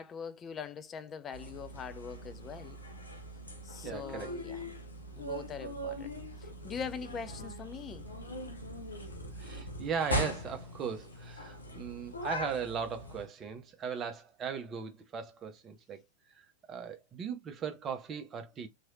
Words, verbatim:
hard work, you'll understand the value of hard work as well. Yeah, So, correct. yeah, both are important. Do you have any questions for me? Yeah, yes, of course. Mm, I had a lot of questions. I will ask. I will go with the first questions. Like, uh, do you prefer coffee or tea?